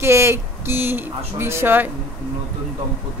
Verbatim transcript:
কে কি বিষয় নতুন দম্পতি